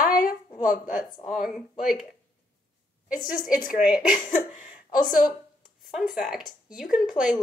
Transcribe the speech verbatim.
I love that song. Like, it's just, it's great. Also, fun fact, you can play